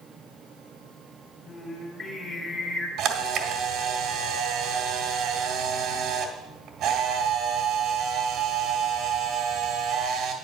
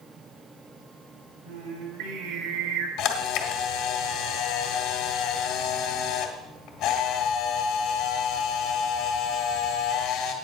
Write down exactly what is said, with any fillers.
(no speech)